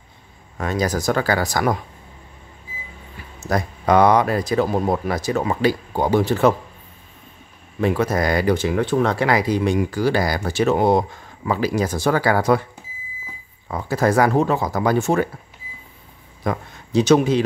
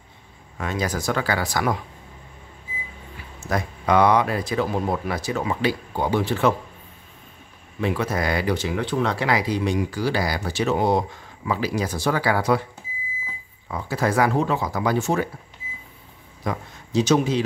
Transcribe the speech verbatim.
À, nhà sản xuất đã cài đặt sẵn rồi. Đây, đó, đây là chế độ một một là chế độ mặc định của bơm chân không. Mình có thể điều chỉnh, nói chung là cái này thì mình cứ để vào chế độ mặc định nhà sản xuất đã cài đặt thôi. Đó, cái thời gian hút nó khoảng tầm bao nhiêu phút đấy. Đó. Nhìn chung thì